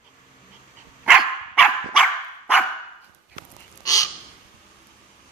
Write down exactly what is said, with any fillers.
(no speech)